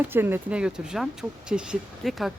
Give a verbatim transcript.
Cennetine götüreceğim. Çok çeşitli kaktüs